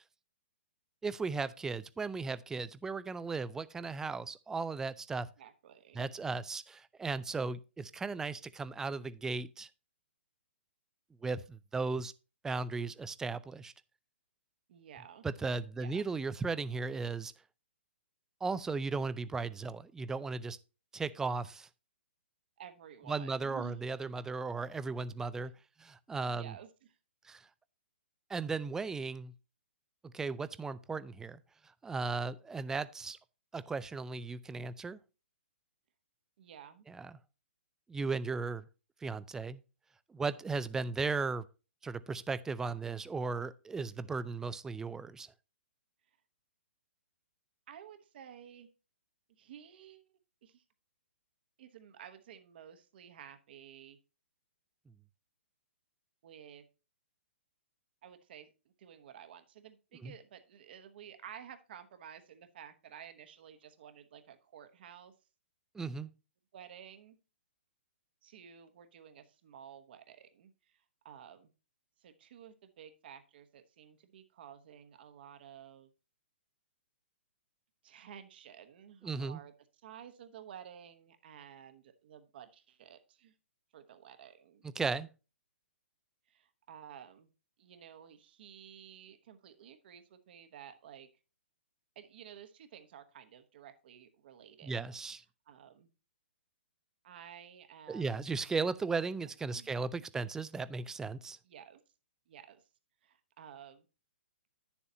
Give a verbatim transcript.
If we have kids, when we have kids, where we're gonna live, what kinda house, all of that stuff, Exactly. that's us. And so it's kinda nice to come out of the gate with those boundaries established. Yeah. But the the Yeah. needle you're threading here is also you don't wanna be bridezilla. You don't wanna just tick off one mother Everyone. or the other mother or everyone's mother. Um Yes. and then weighing, okay, what's more important here? Uh, and that's a question only you can answer. Yeah. Yeah. You and your fiancé. What has been their sort of perspective on this, or is the burden mostly yours? I would say he he is, um, I would say mostly happy Mhm. with I would say doing what I want. So the Mhm. biggest, but uh, we I have compromised in the fact that I initially just wanted like a courthouse Mhm. wedding to we're doing a small wedding. Um, so two of the big factors that seem to be causing a lot of tension Mhm. are the size of the wedding and the budget for the wedding. Okay. Um, you know, he completely agrees with me that like and, you know, those two things are kind of directly related. Yes. Um, I Yeah, as am you scale up the wedding, it's gonna scale up expenses, that makes sense. Yes, yes. Um